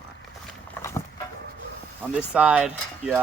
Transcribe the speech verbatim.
On this side, you have